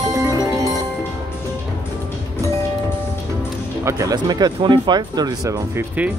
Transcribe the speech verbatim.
Okay, let's make a twenty-five, thirty-seven fifty.